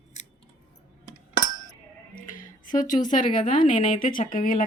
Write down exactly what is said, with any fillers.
so చూసారు కదా, నేనైతే చక్కగా ఇలా